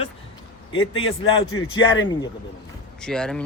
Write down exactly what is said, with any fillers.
Ette yesilagi uchun uch yarim mingga qilaman. uch yarim